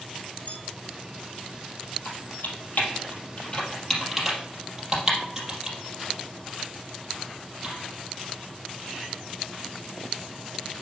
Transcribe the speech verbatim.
(no speech)